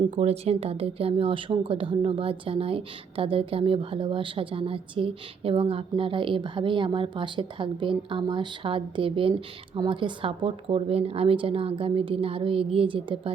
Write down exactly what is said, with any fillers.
করেছেন তাদেরকে আমি অসংখ্য ধন্যবাদ জানাই, তাদেরকে আমি ভালোবাসা জানাচ্ছি। এবং আপনারা এভাবেই আমার পাশে থাকবেন, আমার সাথ দেবেন, আমাকে সাপোর্ট করবেন, আমি যেন আগামী দিনে আরও এগিয়ে যেতে পারি।